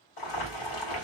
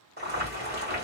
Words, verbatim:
(no speech)